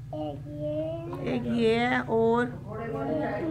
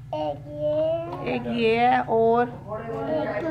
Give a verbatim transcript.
एक ये एक ये है और